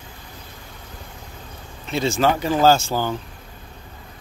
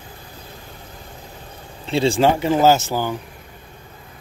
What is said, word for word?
It is not going to last long.